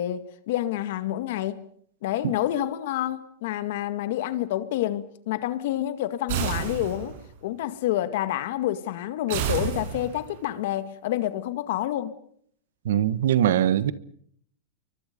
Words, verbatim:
đi ăn nhà hàng mỗi ngày. Đấy, nấu thì không có ngon mà mà mà đi ăn thì tốn tiền, mà trong khi như kiểu cái văn hóa đi uống uống trà sữa, trà đá buổi sáng rồi buổi tối đi cà phê chat chít bạn bè ở bên đấy cũng không có có luôn. Ừ, nhưng mà